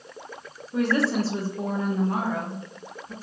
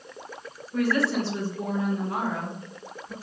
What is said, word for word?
Resistance was born in the Mara.